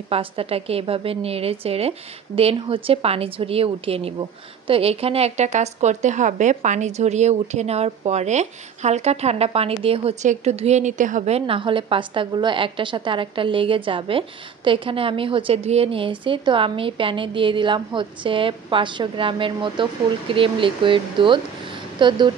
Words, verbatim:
পাস্তাটাকে এভাবে নেড়ে চেড়ে দেন হচ্ছে পানি ঝরিয়ে উঠিয়ে নিব। তো এখানে একটা কাজ করতে হবে, পানি ঝরিয়ে উঠিয়ে নেওয়ার পরে হালকা ঠান্ডা পানি দিয়ে হচ্ছে একটু ধুয়ে নিতে হবে, না হলে পাস্তাগুলো একটার সাথে আরেকটা লেগে যাবে। তো এখানে আমি হচ্ছে ধুয়ে নিয়েছি। তো আমি প্যানে দিয়ে দিলাম হচ্ছে পাঁচশো গ্রামের মতো ফুল ক্রিম লিকুইড দুধ। তো দুধ